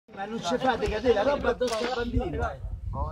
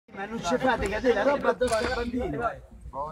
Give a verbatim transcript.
Ma non ci fate cadere la roba addosso al bambino.